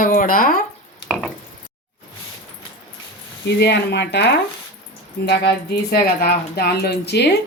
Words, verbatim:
కూడా ఇదే అన్నమాట. ఇందాక అది తీసా కదా దానిలోంచి